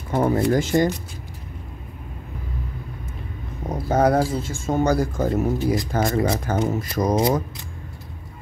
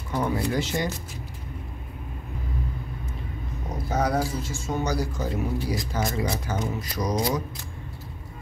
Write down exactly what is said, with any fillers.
کامل بشه. خب بعد از اینکه سنباد کاریمون دیگه تقریبا تموم شد،